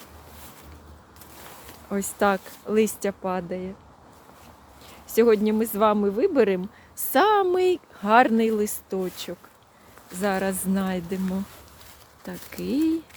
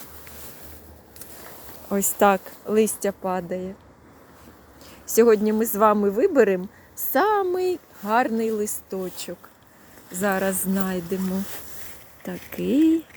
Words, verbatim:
Ось так листя падає. Сьогодні ми з вами виберемо самий гарний листочок. Зараз знайдемо такий.